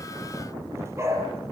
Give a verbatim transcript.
(no speech)